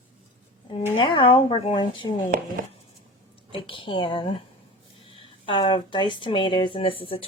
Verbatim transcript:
And now we're going to need a can of diced tomatoes, and this is a